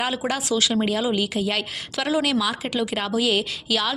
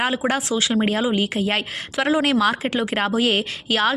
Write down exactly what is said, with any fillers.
కూడా సోషల్ మీడియాలో లీక్ అయ్యాయి. త్వరలోనే మార్కెట్లోకి రాబోయే ఈ